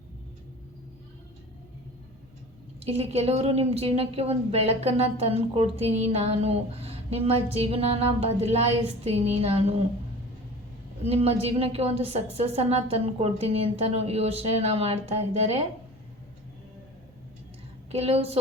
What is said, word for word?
ಇಲ್ಲಿ ಕೆಲವರು ನಿಮ್ಮ ಜೀವನಕ್ಕೆ ಒಂದು ಬೆಳಕನ್ನು ತಂದು ಕೊಡ್ತೀನಿ ನಾನು, ನಿಮ್ಮ ಜೀವನನ ಬದಲಾಯಿಸ್ತೀನಿ ನಾನು, ನಿಮ್ಮ ಜೀವನಕ್ಕೆ ಒಂದು ಸಕ್ಸಸ್ಸನ್ನು ತಂದು ಕೊಡ್ತೀನಿ ಅಂತ ಯೋಚನೆನ ಮಾಡ್ತಾ ಇದ್ದಾರೆ. ಕೆಲವು